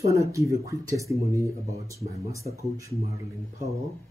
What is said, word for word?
I want to give a quick testimony about my master coach, Marlene Powell.